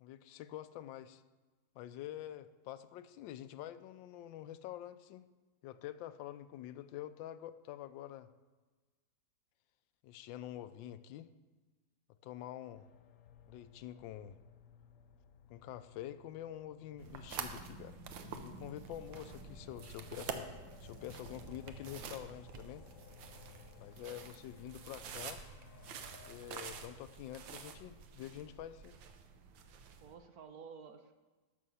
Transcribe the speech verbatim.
Vamos ver o que você gosta mais. Mas é. Passa por aqui sim. A gente vai no, no, no restaurante, sim. Eu até tava falando em comida, até eu tava tava agora mexendo um ovinho aqui. Pra tomar um leitinho com, com café e comer um ovinho mexido aqui, cara. E vamos ver pro almoço aqui se eu, se eu peço, se eu peço alguma comida naquele restaurante também. Mas é você vindo pra cá, é, dá um toquinho antes pra gente ver o que a gente faz sim. Pô, você falou,